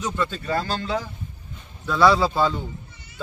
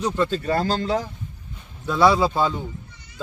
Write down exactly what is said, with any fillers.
ప్రతి గ్రామంలో దళారుల పాలు